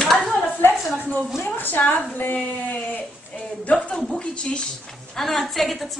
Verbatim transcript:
התחלנו על הפלקס, אנחנו עוברים עכשיו לדוקטור בוקי צ'יש. אנא הצג את עצמך.